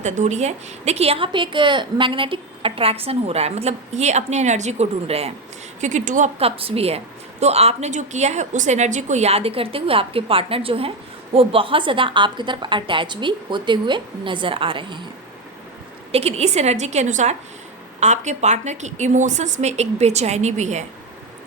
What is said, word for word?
तंदूरी है। देखिए यहाँ पे एक मैग्नेटिक अट्रैक्शन हो रहा है, मतलब ये अपनी एनर्जी को ढूंढ रहे हैं, क्योंकि टू ऑफ कप्स भी है। तो आपने जो किया है उस एनर्जी को याद करते हुए आपके पार्टनर जो हैं वो बहुत ज़्यादा आपकी तरफ अटैच भी होते हुए नज़र आ रहे हैं। लेकिन इस एनर्जी के अनुसार आपके पार्टनर की इमोशंस में एक बेचैनी भी है,